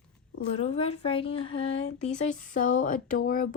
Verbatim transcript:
Little Red Riding Hood. These are so adorable.